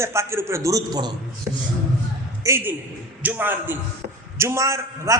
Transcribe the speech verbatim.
পাকের উপরে দুরূদ পড়ো এই দিনে জুমার দিন জুমার রাত